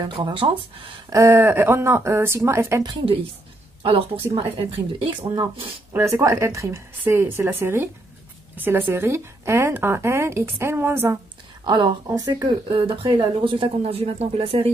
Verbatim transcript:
convergence, euh, on a euh, sigma fn' de x. Alors pour sigma fn' de x, on a euh, c'est quoi fn'? C'est la série, c'est la série n à n xn moins un. Alors on sait que euh, d'après le résultat qu'on a vu maintenant que la série